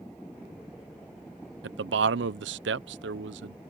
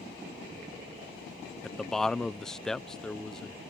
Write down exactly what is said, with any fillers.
At the bottom of the steps, there was a